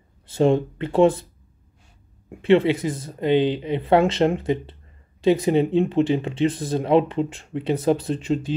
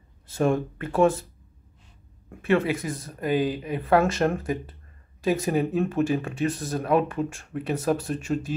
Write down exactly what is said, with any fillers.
So because p of x is a, a function that takes in an input and produces an output, we can substitute these